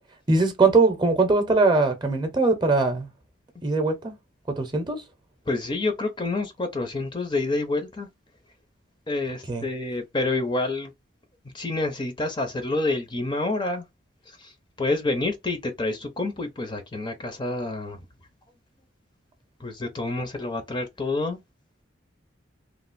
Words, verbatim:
Dices, ¿cuánto, como cuánto gasta la camioneta para ida y vuelta? ¿Cuatrocientos? Pues sí, yo creo que unos cuatrocientos de ida y vuelta. ¿Qué? Este, pero igual, si necesitas hacerlo del gym ahora, puedes venirte y te traes tu compu y pues aquí en la casa, pues de todo mundo se lo va a traer todo.